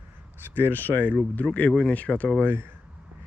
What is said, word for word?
z pierwszej lub drugiej wojny światowej.